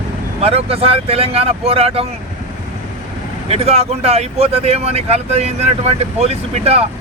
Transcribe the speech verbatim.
మరొకసారి తెలంగాణ పోరాటం ఎటు కాకుండా అయిపోతుందేమో అని కలత చెందినటువంటి పోలీసు బిడ్డ